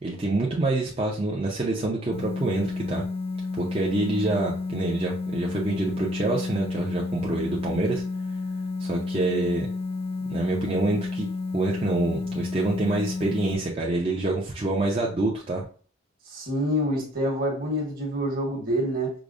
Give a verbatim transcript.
ele tem muito mais espaço no, na seleção do que o próprio Endrick, tá? Porque ali ele já, que nem ele já, ele já foi vendido pro Chelsea, né? O Chelsea já comprou ele do Palmeiras. Só que é, na minha opinião, o Endrick, o Endrick não, o Estevão tem mais experiência, cara. Ele, ele joga um futebol mais adulto, tá? Sim, o Estevão é bonito de ver o jogo dele, né?